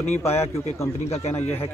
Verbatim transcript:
नहीं पाया क्योंकि कंपनी का कहना यह है